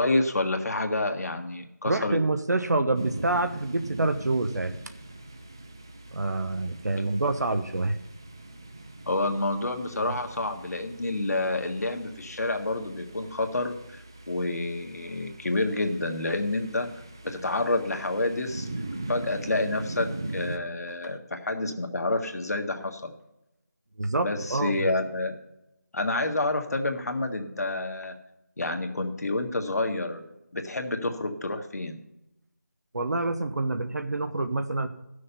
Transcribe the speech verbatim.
كويس ولا في حاجه يعني رحت كسرت؟ المستشفى وجبستها، قعدت في الجبس ثلاث شهور ساعتها. آه كان الموضوع صعب شويه. هو الموضوع بصراحه صعب، لان ال- اللعب في الشارع برضو بيكون خطر وكبير جدا، لان انت بتتعرض لحوادث فجاه تلاقي نفسك آه، في حادث ما تعرفش ازاي ده حصل. بالظبط بس اه. يعني انا عايز اعرف، طيب يا محمد انت يعني كنت وانت صغير بتحب تخرج تروح فين؟ والله بس كنا بنحب نخرج مثلا